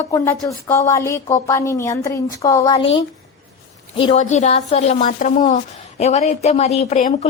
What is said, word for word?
కోపకుండా చూసుకోవాలి, కోపాన్ని నియంత్రించుకోవాలి. ఈ రోజు ఈ రాశి వారు మాత్రము ఎవరైతే మరి ప్రేమికులు